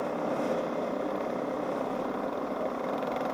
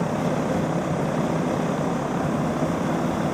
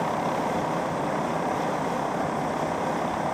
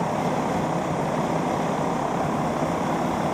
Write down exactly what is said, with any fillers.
(no speech)